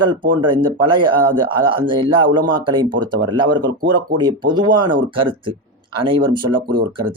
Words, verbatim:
போன்ற இந்த பழைய அது அந்த எல்லா உலமாக்களையும் பொறுத்தவரையில் அவர்கள் கூறக்கூடிய பொதுவான ஒரு கருத்து, அனைவரும் சொல்லக்கூடிய ஒரு கருத்து